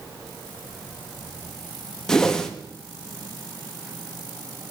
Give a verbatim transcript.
(no speech)